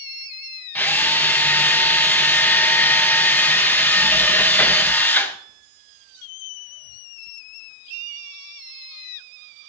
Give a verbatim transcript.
(no speech)